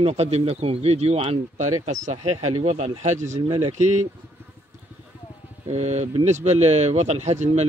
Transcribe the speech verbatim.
نقدم لكم فيديو عن الطريقة الصحيحة لوضع الحاجز الملكي. بالنسبة لوضع الحاجز الملكي